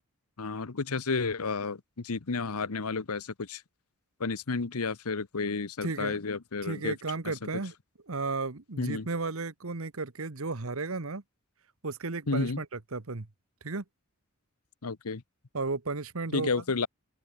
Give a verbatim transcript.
हाँ, और कुछ ऐसे अ, जीतने और हारने वालों को ऐसा कुछ पनिशमेंट या फिर कोई ठीक है। सरप्राइज या फिर ठीक है, एक गिफ्ट काम ऐसा करते हैं। कुछ। अ, हम्म। जीतने वाले को नहीं करके जो हारेगा ना, उसके लिए एक हम्म। पनिशमेंट रखता है अपन। ठीक है। ओके। और वो पनिशमेंट ठीक है, वो होगा। फिर